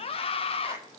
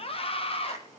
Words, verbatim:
(no speech)